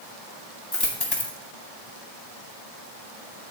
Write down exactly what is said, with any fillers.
(no speech)